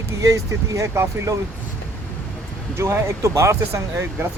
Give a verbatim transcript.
कि ये स्थिति है, काफ़ी लोग जो है एक तो बाढ़ से ग्रस्त